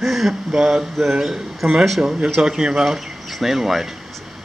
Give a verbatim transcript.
But the commercial you're talking about? Snail White.